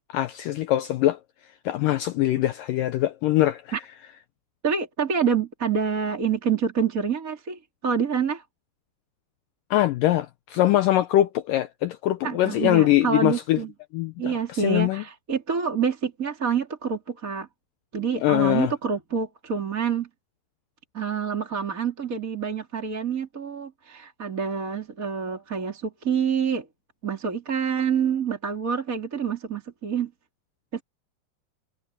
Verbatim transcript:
Ah, seriously kalau seblak, nggak masuk di lidah saya tuh, Kak, bener. Hah? Tapi tapi ada ada ini kencur-kencurnya nggak sih kalau di sana? Ada, sama sama kerupuk ya, itu kerupuk Kak, bukan sih yang enggak, di kalau di dimasukin sini iya apa sih sih, namanya? itu basic-nya asalnya tuh kerupuk, Kak. Jadi awalnya Heeh. tuh kerupuk, cuman, eee, lama-kelamaan tuh jadi banyak variannya tuh. Ada, eee, kayak suki, bakso ikan, batagor, kayak gitu dimasuk-masukin. Terus